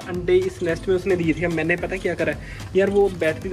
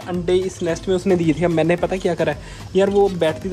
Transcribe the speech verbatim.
अंडे इस नेस्ट में उसने दिए थे। अब मैंने पता क्या करा है यार, वो बैठती